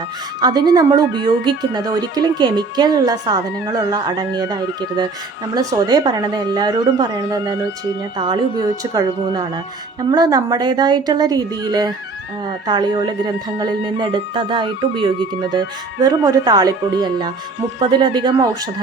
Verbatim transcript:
അതിന് നമ്മൾ ഉപയോഗിക്കുന്നത് ഒരിക്കലും കെമിക്കലുള്ള സാധനങ്ങളുള്ള അടങ്ങിയതായിരിക്കരുത്. നമ്മൾ സ്വതേ പറയണത്, എല്ലാവരോടും പറയണത് എന്താണെന്ന് വെച്ച് കഴിഞ്ഞാൽ താളി ഉപയോഗിച്ച് കഴുകുമെന്നാണ്. നമ്മൾ നമ്മുടേതായിട്ടുള്ള രീതിയിൽ താളിയോല ഗ്രന്ഥങ്ങളിൽ നിന്നെടുത്തതായിട്ട് ഉപയോഗിക്കുന്നത് വെറും ഒരു താളിപ്പൊടിയല്ല, മുപ്പതിലധികം ഔഷധ